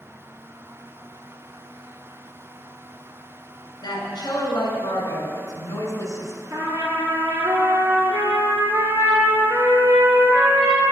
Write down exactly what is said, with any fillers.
That cello like bargo, it's noiseless.